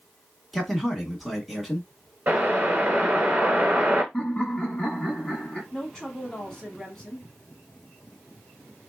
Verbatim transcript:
Captain Harding, replied Ayrton. No trouble at all, said Remsen.